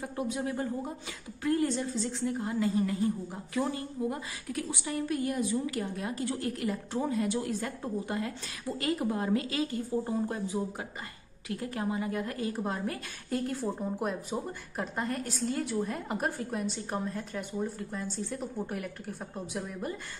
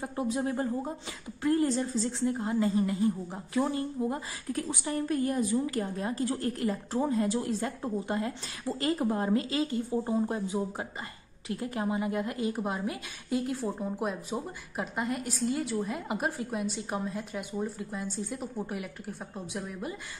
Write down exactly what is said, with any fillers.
Effect observable होगा? तो pre laser physics ने कहा नहीं नहीं होगा। क्यों नहीं होगा? क्योंकि उस टाइम पे ये अज्यूम किया गया कि जो एक इलेक्ट्रॉन है जो इजेक्ट होता है वो एक बार में एक ही फोटोन को एब्जॉर्ब करता है। ठीक है, क्या माना गया था? एक बार में एक ही फोटोन को एब्जॉर्ब करता है, इसलिए जो है अगर फ्रीक्वेंसी कम है थ्रेशोल्ड फ्रीक्वेंसी से तो फोटो इलेक्ट्रिक इफेक्ट ऑब्जर्वेबल